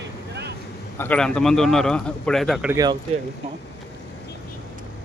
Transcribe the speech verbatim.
అక్కడ ఎంతమంది ఉన్నారో ఇప్పుడైతే అక్కడికే వెళ్తే వెళ్తున్నాం.